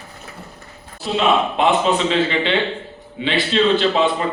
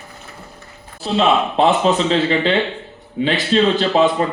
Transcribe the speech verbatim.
pass percentage కంటే next year వచ్చే pass